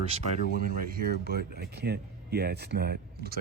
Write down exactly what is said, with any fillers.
Spider Woman right here, but I can't. Yeah, it's not. Looks like